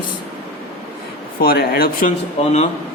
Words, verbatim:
for adoptions on a